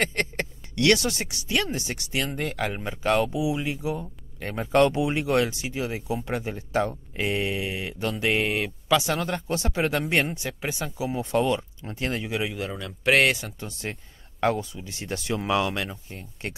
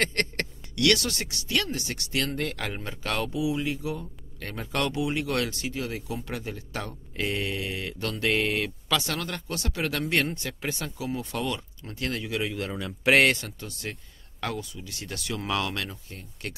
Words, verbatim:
Y eso se extiende, se extiende al mercado público. El mercado público es el sitio de compras del Estado, eh, donde pasan otras cosas, pero también se expresan como favor. ¿Me entiendes? Yo quiero ayudar a una empresa, entonces hago su licitación más o menos que, que